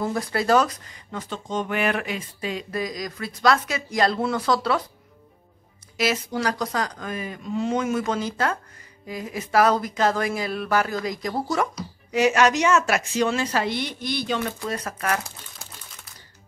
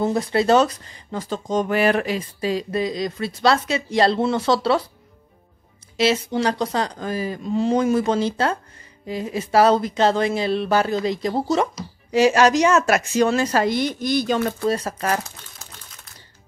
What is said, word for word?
Bungo Stray Dogs, nos tocó ver este de eh, Fruits Basket y algunos otros. Es una cosa eh, muy muy bonita. Eh, está ubicado en el barrio de Ikebukuro. Eh, había atracciones ahí y yo me pude sacar